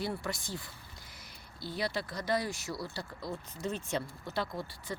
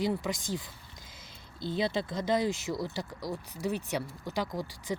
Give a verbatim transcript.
Він просів. І я так гадаю, що отак, от дивіться, отак от це